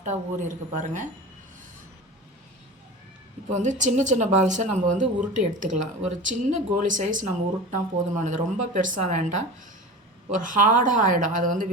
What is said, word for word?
சாஃப்டாக ஊறி இருக்குது பாருங்கள். இப்போ வந்து சின்ன சின்ன பால்ஸை நம்ம வந்து உருட்டி எடுத்துக்கலாம். ஒரு சின்ன கோலி சைஸ் நம்ம உருட்டினா போதுமானது, ரொம்ப பெருசாக வேண்டாம். ஒரு ஹார்டாக ஆகிடும், அது வந்து